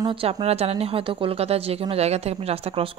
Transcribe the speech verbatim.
হচ্ছে আপনারা জানেন হয়তো কলকাতার যে কোনো জায়গা থেকে আপনি রাস্তা ক্রস